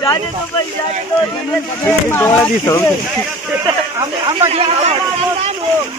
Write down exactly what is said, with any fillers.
जाने दो भाई, जाने दो।